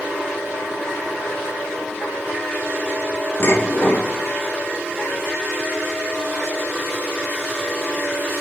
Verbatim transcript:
(no speech)